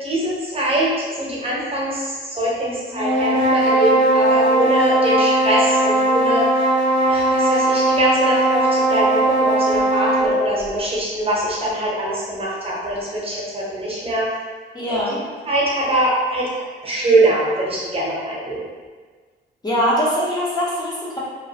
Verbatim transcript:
diese Zeit, so die Anfangs-Säuglingszeit, einfach erlebt habe, ohne den Stress und ohne, was weiß ich, die ganze Nacht aufzubleiben und so atmen oder so Geschichten, was ich dann halt alles gemacht habe. Das würde ich jetzt heute nicht mehr. Ja. Die Zeit aber halt schöner, würde ich die gerne mal erleben. Ja, das hast du